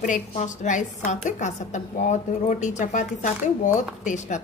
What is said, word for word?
Breakfast rice साथ खा सकता, बहुत रोटी चपाती साथ बहुत टेस्ट आता।